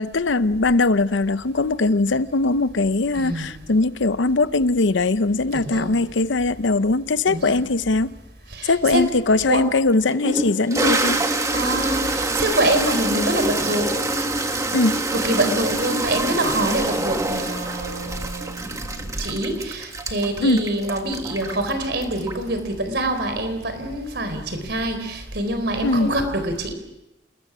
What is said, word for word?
Tức là ban đầu là vào là không có một cái hướng dẫn, không có một cái à, Ừm, giống như kiểu onboarding gì đấy, hướng dẫn đào đúng tạo rồi, ngay cái giai đoạn đầu đúng không? Thế sếp của đúng em rồi. thì sao? Sếp của em Sếp thì có cho em của cái hướng dẫn hay chỉ dẫn gì không? sếp của em thì rất là bận rộn, Ừ. cực kỳ bận rộn luôn và em rất là khó để ủng hộ chị. Thế Ừ. thì nó bị khó khăn cho em bởi vì công việc thì vẫn giao và em vẫn phải triển khai. Thế nhưng mà Ừ. em không gặp được cái chị